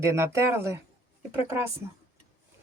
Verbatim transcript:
натерли і прекрасно.